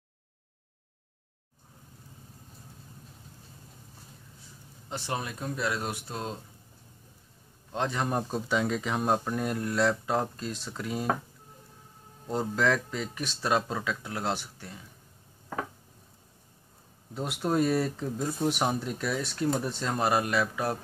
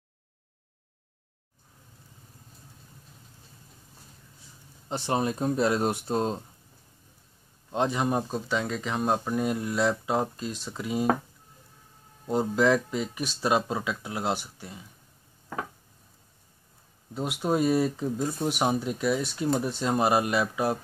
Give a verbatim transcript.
अस्सलाम वालेकुम प्यारे दोस्तों, आज हम आपको बताएंगे कि हम अपने लैपटॉप की स्क्रीन और बैक पे किस तरह प्रोटेक्टर लगा सकते हैं। दोस्तों ये एक बिल्कुल आसान तरीका है। इसकी मदद से हमारा लैपटॉप